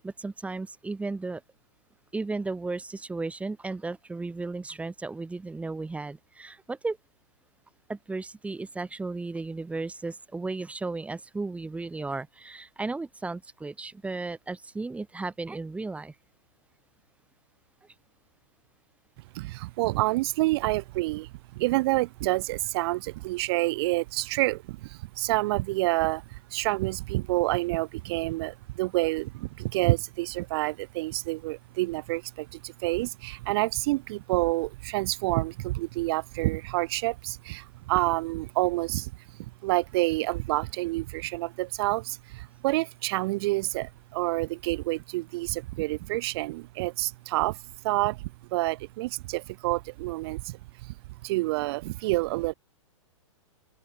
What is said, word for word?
But sometimes even the even the worst situation end up revealing strengths that we didn't know we had. What if adversity is actually the universe's way of showing us who we really are? I know it sounds glitch, but I've seen it happen in real life. Well, honestly, I agree. Even though it does sound cliche, it's true. Some of the uh, strongest people I know became the way because they survived the things they were they never expected to face. And I've seen people transform completely after hardships, um, almost like they unlocked a new version of themselves. What if challenges are the gateway to these upgraded version? It's tough thought, but it makes difficult moments to uh, feel a little.